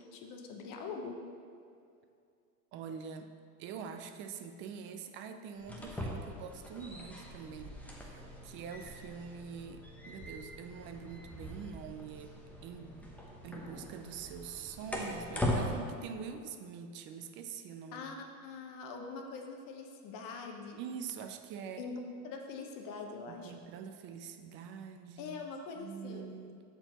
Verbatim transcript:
refletiva sobre algo? Olha, eu acho que assim, tem esse... Ai, tem um outro filme que eu gosto muito também, que é o filme... Meu Deus, eu não lembro muito bem o nome. É Em, em Busca dos Seus Sonhos. Que tem Will Smith, eu me esqueci o nome. Ah, alguma coisa da felicidade. Isso, acho que é... Em Busca da Felicidade, eu acho. Procurando a Felicidade. É, uma coisa assim.